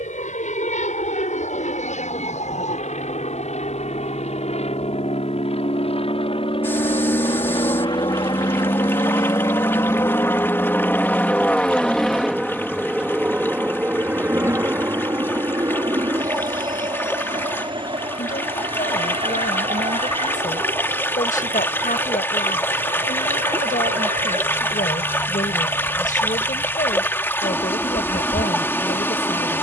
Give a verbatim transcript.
She got happy at last, and the little doll increased to grow, waited, as she had been told, for a baby of her own to be able to see her.